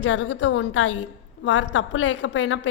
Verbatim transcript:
జరుగుతూ ఉంటాయి. వారు తప్పు లేకపోయినా